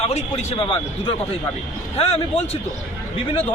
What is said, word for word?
নাগরিক পরিষেবা দুটোর কথাই ভাবি। হ্যাঁ আমি বলছি তো বিভিন্ন